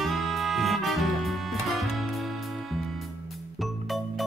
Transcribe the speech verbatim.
(no speech)